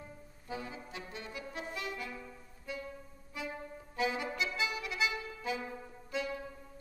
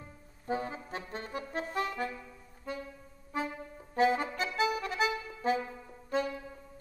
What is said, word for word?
(no speech)